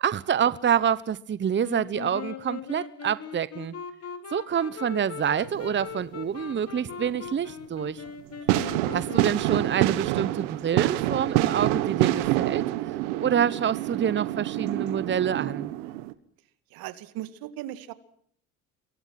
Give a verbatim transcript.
Achte auch darauf, dass die Gläser die Augen komplett abdecken. So kommt von der Seite oder von oben möglichst wenig Licht durch. Hast du denn schon eine bestimmte Brillenform im Auge, die dir gefällt? Oder schaust du dir noch verschiedene Modelle an? Ja, also ich muss zugeben, ich habe